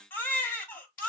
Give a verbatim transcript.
(no speech)